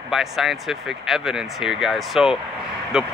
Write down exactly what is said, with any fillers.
by scientific evidence here, guys. So the